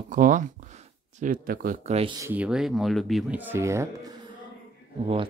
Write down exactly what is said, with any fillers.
Цвет такой красивый, мой любимый цвет. Вот.